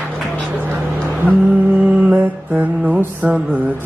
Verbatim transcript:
मैं तन्नू समझ